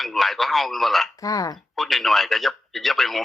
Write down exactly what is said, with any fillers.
หลายก็เฮาเป็นบ่ล่ะค่ะพูดหน่อยๆก็จะจะไป